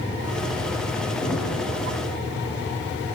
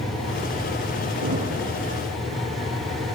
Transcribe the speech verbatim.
(no speech)